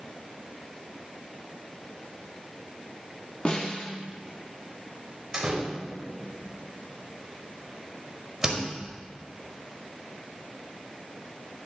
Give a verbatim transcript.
(no speech)